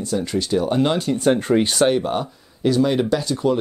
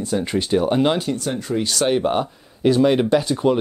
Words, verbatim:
century steel. A nineteenth century sabre is made of better quality